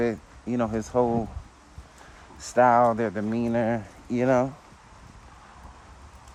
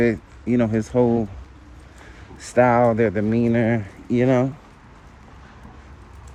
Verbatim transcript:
you know, his whole style, their demeanor, you know.